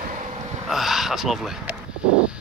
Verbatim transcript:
Ah, that's lovely.